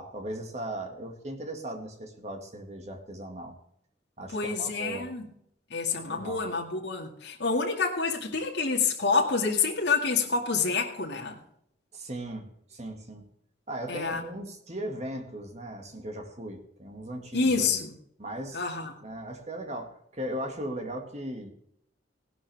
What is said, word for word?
Talvez essa. Eu fiquei interessado nesse festival de cerveja artesanal. Acho que é Pois uma boa. é, essa é uma boa, é Uma... uma boa. A única coisa, tu tem aqueles copos, eles sempre dão aqueles copos eco, né? Sim, sim, sim. Ah, eu tenho É, alguns de eventos, né? Assim que eu já fui. Tem uns antigos aí. isso. Mas Aham. né, acho que é legal. Porque eu acho legal que